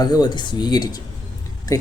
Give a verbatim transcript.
ഭഗവതി സ്വീകരിക്കും.